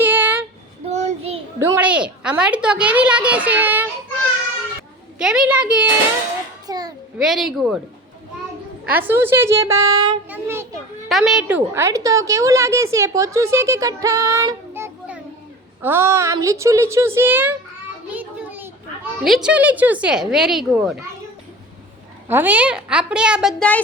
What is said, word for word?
ડુંગળી આ મરચી તો કેવી લાગે છે? કેવી લાગે? Very good. આ શું છે જેબા? ટમેટું. અડધો કેવું લાગે છે? પોચું છે કે કઠણ? હા આમ લીચું લીચું છે. લીચું લીચું છે. Very good. હવે આપણે આ બધા